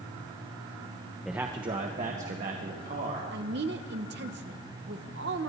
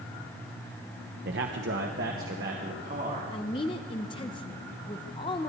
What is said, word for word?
They'd have to drive Baxter back to the car. I mean it intensely, with all my